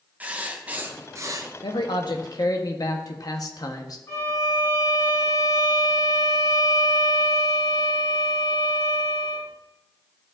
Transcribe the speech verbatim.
Every object carried me back to past times.